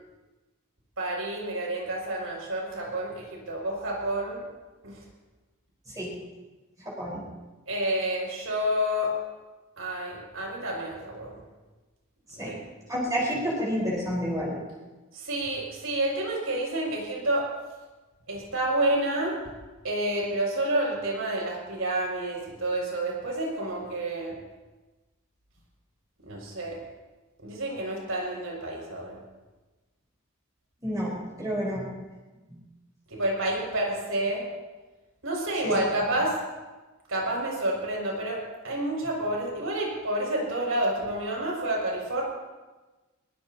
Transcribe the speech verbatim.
París, me quedaría en casa, Nueva York, Japón, Egipto. ¿Vos Japón? Sí, Japón. Eh, yo... Ay, a mí también Japón. Sí. O sea, Egipto estaría interesante igual. Sí, sí, el tema es que dicen que Egipto está buena, eh, pero solo el tema de las pirámides y todo eso. Después es como que... No sé. Dicen que no está lindo el país ahora. No, creo que no. Tipo el país per se. No sé, igual, capaz, capaz me sorprendo, pero hay mucha pobreza. Igual hay pobreza en todos lados. Tipo, mi mamá fue a California.